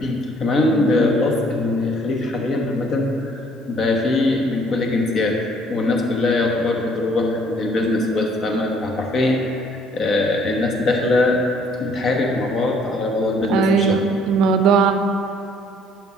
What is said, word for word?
كمان بالأخص إن الخليج حاليًا عامةً بقى فيه من كل الجنسيات، والناس كلّها يعتبر بتروح للbusiness بس فاهمة؟ فحرفيًا آآ الناس داخلة بتحارب مع بعض على موضوع الbusiness مش أكتر. أيوه، الموضوع